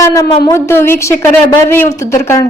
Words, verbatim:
ನಮ್ಮ ಮುದ್ದು ವೀಕ್ಷಕರೇ, ಬರ್ರಿ ಇವತ್ತು ಉತ್ತರ ಕನ್ನಡ